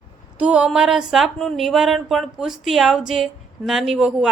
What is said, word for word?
તું અમારા શાપનું નિવારણ પણ પૂછતી આવજે. નાની વહુ